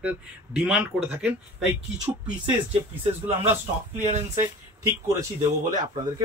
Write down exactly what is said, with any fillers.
প্রোডাক্টের ডিমান্ড করে থাকেন। তাই কিছু পিসেস যে পিসেসগুলো আমরা স্টক ক্লিয়ারেন্সে ঠিক করেছি দেবো বলে আপনাদেরকে